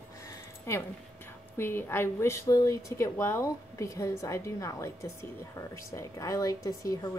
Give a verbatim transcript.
Anyway, we I wish Lily to get well because I do not like to see her sick. I like to see her